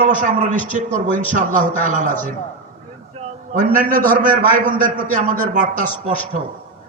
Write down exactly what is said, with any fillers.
ভালোবাসা আমরা নিশ্চিত করব ইনশাআল্লাহ তাআলা। অন্যান্য ধর্মের ভাই বোনদের প্রতি আমাদের বার্তা স্পষ্ট।